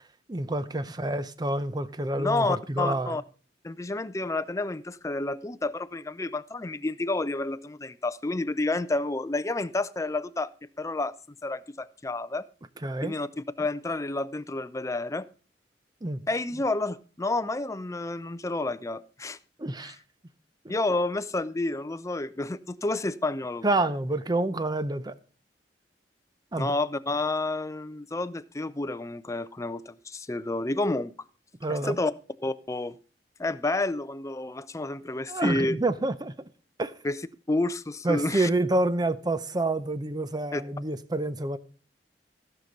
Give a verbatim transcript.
In qualche festa o in qualche raduno No, no, particolare? no, semplicemente io me la tenevo in tasca della tuta, però poi mi cambiavo i pantaloni e mi dimenticavo di averla tenuta in tasca, quindi praticamente avevo la chiave in tasca della tuta che però la stanza era chiusa a chiave, Ok. quindi non si poteva entrare là dentro per vedere. Mm. E gli dicevo allora, no, ma io non, non ce l'ho la chiave. Io l'ho messa lì, non lo so, tutto questo è in spagnolo. Strano, perché comunque non è da te. Vabbè, No, vabbè, ma te l'ho detto io pure comunque alcune volte faccio questi errori. Comunque, è però da... stato... È bello quando facciamo sempre questi, questi excursus. Questi ritorni al passato di cose, di Esatto. esperienze.